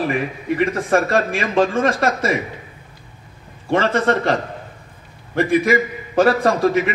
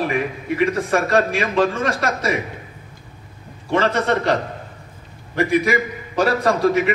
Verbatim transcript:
इकडे तर सरकार नियम बदलूनच टाकतंय. कोणाचं सरकार? तिथे परत सांगतो तिकडे